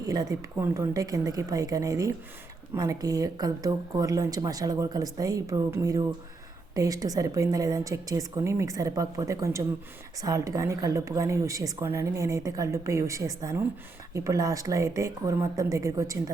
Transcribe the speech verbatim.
ఇలా తిప్పుకుంటుంటే కిందకి పైకి అనేది మనకి కలుపుతూ కూరలోంచి మసాలా కూడా కలుస్తాయి. ఇప్పుడు మీరు టేస్ట్ సరిపోయిందా లేదా అని చెక్ చేసుకొని మీకు సరిపోకపోతే కొంచెం సాల్ట్ కానీ కల్లుప్పు కానీ యూజ్ చేసుకోండి. నేనైతే కల్లుప్పే యూజ్ చేస్తాను. ఇప్పుడు లాస్ట్లో అయితే కూర మొత్తం దగ్గరికి వచ్చిన